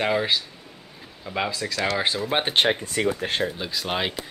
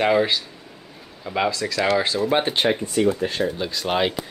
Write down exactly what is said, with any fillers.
hours, about six hours. So we're about to check and see what the shirt looks like.